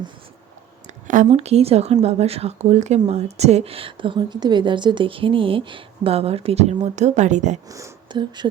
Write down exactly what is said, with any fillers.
এমনকি যখন বাবা সকলকে মারছে তখন কিন্তু বেদার্য দেখে নিয়ে বাবার পিঠের মধ্যেও বাড়ি দেয়। তো